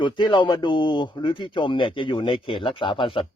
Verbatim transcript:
จุดที่เรามาดูหรือที่ชมเนี่ยจะอยู่ในเขตรักษาพันธุ์สัตว์